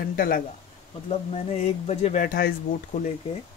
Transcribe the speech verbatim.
घंटा लगा, मतलब मैंने एक बजे बैठा इस बोट को लेके